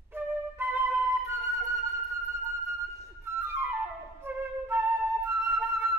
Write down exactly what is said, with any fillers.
(no speech)